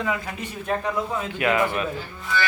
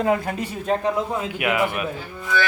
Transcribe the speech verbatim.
ਨਾਲ ਠੰਡੀ ਸੀਲ ਚੈੱਕ ਕਰ ਲਓ ਭਾਵੇਂ ਦੂਜੇ ਪਾਸੇ ਪੈ ਜਾਓ।